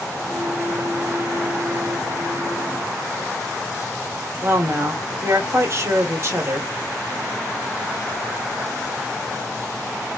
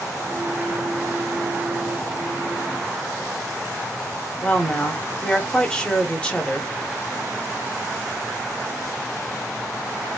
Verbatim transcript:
Well now, we are quite sure of each other.